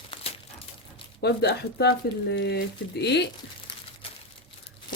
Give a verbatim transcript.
وابدا احطها في في الدقيق